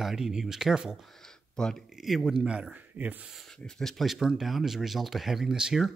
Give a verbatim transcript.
tidy and he was careful, but it wouldn't matter. If, if this place burnt down as a result of having this here,